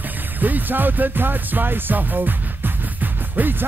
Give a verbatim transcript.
Reach out and touch my soul. Reach